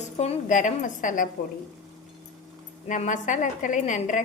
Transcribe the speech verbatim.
Spoon garam masala பொடி. இந்த மசாலாக்களை நன்றாக